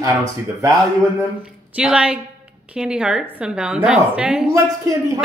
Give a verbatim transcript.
I don't see the value in them. Do you I, like candy hearts on Valentine's no. Day? No, who likes candy hearts?